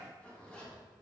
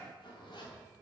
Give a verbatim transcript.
(no speech)